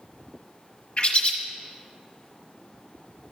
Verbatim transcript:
(no speech)